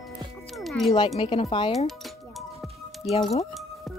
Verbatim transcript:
You like making a fire? Yeah. Yeah, what?